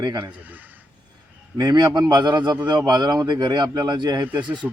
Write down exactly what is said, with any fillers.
गरे खाण्यासाठी नेहमी आपण बाजारात जातो तेव्हा बाजारामध्ये गरे आपल्याला जे आहेत ते असे